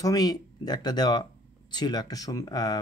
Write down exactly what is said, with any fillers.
প্রথমেই একটা দেওয়া ছিল একটা